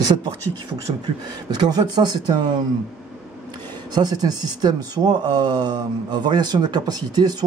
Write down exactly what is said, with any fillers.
C'est cette partie qui fonctionne plus. Parce qu'en fait, ça, c'est un, ça, c'est un système soit à, à variation de capacité, soit